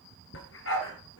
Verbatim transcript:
(no speech)